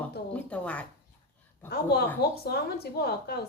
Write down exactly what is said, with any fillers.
ตัวมิตรวัดเอาบอกหกสองมันสิบอกเก้า